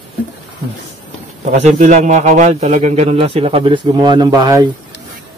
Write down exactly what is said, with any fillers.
Pakasimple lang mga kawild, talagang ganun lang sila kabilis gumawa ng bahay.